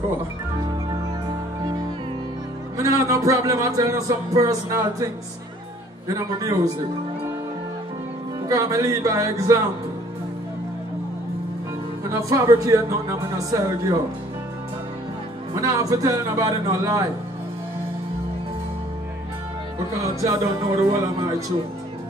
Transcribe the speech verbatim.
Oh. I don't have no problem at telling you some personal things in my music. Because I lead by example. When I fabricate nothing, I'm going to sell you. When I have to tell nobody no lie. Because I don't know the whole of my truth.